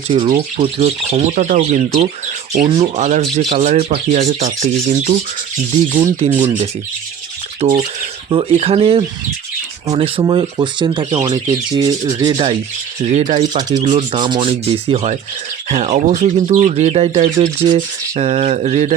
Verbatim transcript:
হচ্ছে রোগ প্রতিরোধ ক্ষমতাটাও কিন্তু অন্য আদার্স যে কালারের পাখি আছে তার থেকে কিন্তু দ্বিগুণ তিনগুণ বেশি। তো এখানে অনেক সময় কোশ্চেন থাকে অনেকের যে রেড আই রেড আই পাখিগুলোর দাম অনেক বেশি হয়। হ্যাঁ, অবশ্যই কিন্তু রেড আই টাইপের যে রেড